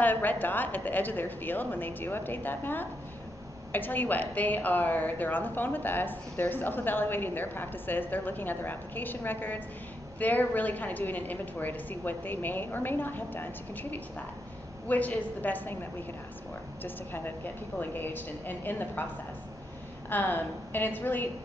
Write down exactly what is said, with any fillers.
A red dot at the edge of their field when they do update that map. I tell you what, they are, they're on the phone with us, they're self-evaluating their practices, they're looking at their application records, they're really kind of doing an inventory to see what they may or may not have done to contribute to that, which is the best thing that we could ask for, just to kind of get people engaged and in, in, in the process. Um, and it's really